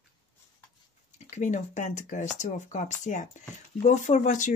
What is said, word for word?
Queen of Pentacles, Two of Cups. Yeah, go for what you